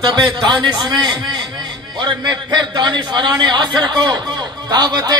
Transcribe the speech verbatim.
तबे दानिश में और मैं फिर दानिशवराने असर को दावत